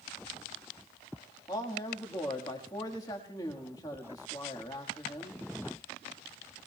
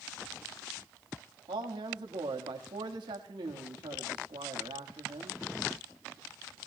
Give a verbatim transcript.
All hands aboard. By four this afternoon, shouted the squire after him.